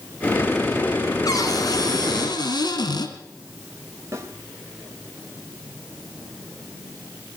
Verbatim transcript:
(no speech)